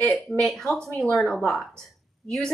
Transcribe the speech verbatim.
it may, helped me learn a lot. Using